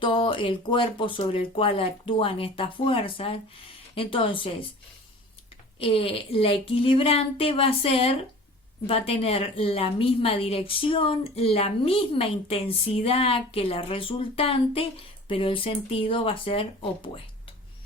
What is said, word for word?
todo el cuerpo sobre el cual actúan estas fuerzas. Entonces, eh, la equilibrante va a ser, va a tener la misma dirección, la misma intensidad que la resultante, pero el sentido va a ser opuesto.